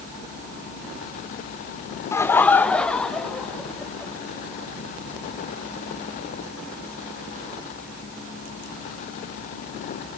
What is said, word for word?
(no speech)